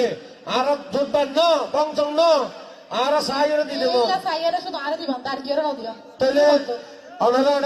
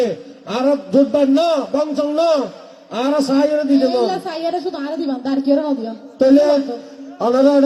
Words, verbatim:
আরা দুধবার ন বংশং ন আরা সাইরে দি দেব এই সাইরে শুধু আরে দিবান আর কি এর ন দিও তাহলে